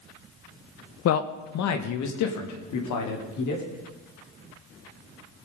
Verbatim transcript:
Well, my view is different, replied Edith.